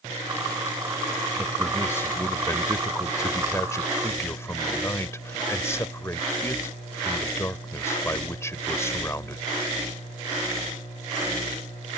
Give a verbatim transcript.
But for this it would have been difficult to detach Equivio from the night and separate it from the darkness by which it was surrounded.